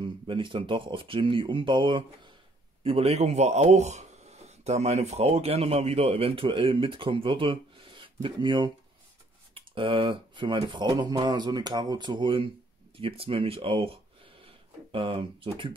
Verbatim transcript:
wenn ich dann doch auf Jimny umbaue. Überlegung war auch, da meine Frau gerne mal wieder eventuell mitkommen würde mit mir, äh, für meine Frau nochmal so eine Karo zu holen. Die gibt es nämlich auch äh, so Typ